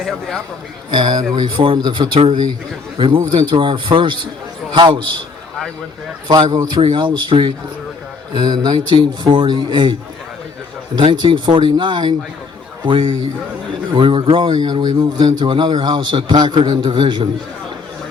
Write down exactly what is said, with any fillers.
and we formed the fraternity. We moved into our first house, five oh three Elm Street, in nineteen forty-eight. In nineteen forty-nine, we we were growing and we moved into another house at Packard and Division.